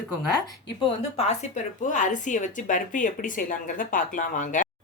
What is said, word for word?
இப்போ வந்து பாசிப்பருப்பு அரிசியை வச்சு பர்ஃபி எப்படி செய்யலாங்கிறத பார்க்கலாம் வாங்க.